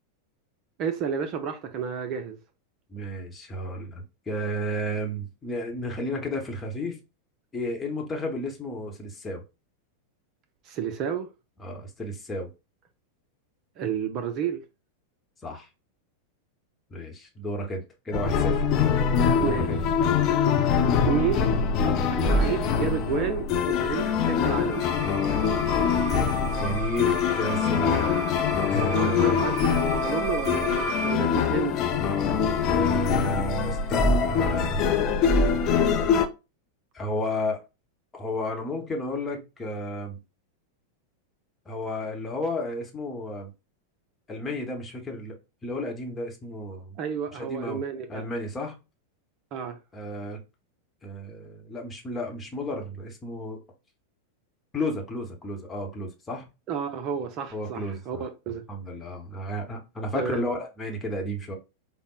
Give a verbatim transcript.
اسأل يا باشا براحتك، انا جاهز. ماشي هقول لك آم، ن- نخلينا كده في الخفيف. ايه إيه المنتخب اللي اسمه سيليساو؟ سيليساو. اه سيليساو. البرازيل. صح. ماشي دورك انت كده واحد صفر. دورك انت. ماشي. مين اكتر لعيب جاب اجوان في تاريخ كأس العالم؟ تاريخ كأس العالم. معلومة معلومة معلومة ولا ولا اديك هند؟ آه، استنى. هو هو انا ممكن اقول لك آه، هو اللي هو اسمه آه، الماني ده، مش فاكر اللي هو القديم ده اسمه. ايوه مش هو قديم قوي، الماني فعلا. الماني صح. اه. آه آه لا مش لا مش مولر اسمه. كلوزا كلوزا كلوزا اه كلوزا صح. اه هو صح هو كلوزا صح، هو صح. كذا. الحمد لله آه. انا أنا فاكر اللي هو تمام. الالماني كده قديم شويه.